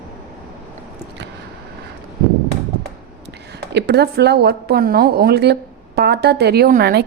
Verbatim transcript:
இப்படி தான் ஃபுல்லாக ஒர்க் பண்ணோம். உங்களுக்கு பார்த்தா தெரியும்னு நினைக்கிறேன்.